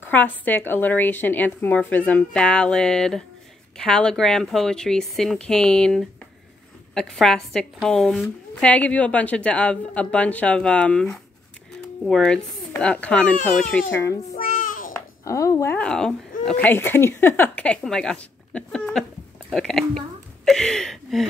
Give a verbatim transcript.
acrostic, alliteration, anthropomorphism, ballad, calligram poetry, syncane, ekphrastic poem. Okay, I give you a bunch of of a bunch of um, words, uh, common poetry terms. Oh wow. Okay, can you? Okay. Oh my gosh. Okay.